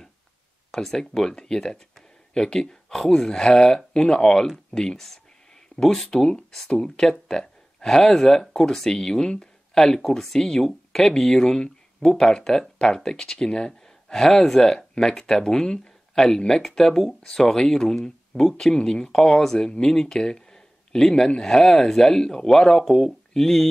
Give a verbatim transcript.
qilsak bo'ldi, yetadi. Yoki xuzha, uni ol deymiz. Bu stul, stul katta. Haza kursiyun, al-kursiyu kabirun. Bu parta, parta kichkina. Haza maktabun, al-maktabu saghirun. Bu kimning qog'ozi? Meniki. Liman hazal waraqu? Li